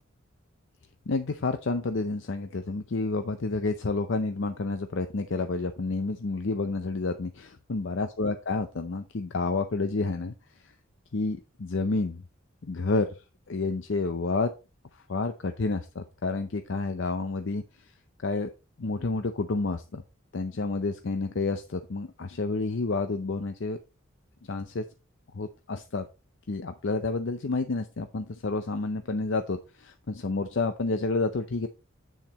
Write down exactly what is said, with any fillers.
नाही, अगदी फार छान पद्धतीने सांगितलं तुम्ही, की बाबा तिथं काही सलोखा निर्माण करण्याचा प्रयत्न केला पाहिजे. आपण नेहमीच मुलगी बघण्यासाठी जात नाही. पण बऱ्याच वेळा काय होतं ना, की गावाकडे जी आहे ना, की जमीन, घर यांचे वाद फार कठीण असतात. कारण की काय आहे गावामध्ये काय मोठे-मोठे कुटुंब असतात. त्यांच्यामध्येच काही ना काही असतात. मग अशा वेळीही वाद उद्भवण्याचे चान्सेस होत असतात, की आपल्याला त्याबद्दलची माहिती नसते. आपण तर सर्वसामान्यपणे जातो. पण समोरचा आपण ज्याच्याकडे जातो ठीक आहे.